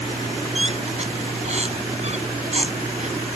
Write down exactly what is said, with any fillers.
(no speech)